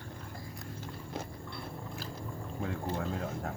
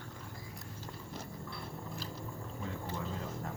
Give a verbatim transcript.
บริกลัวไม่หลอนทำ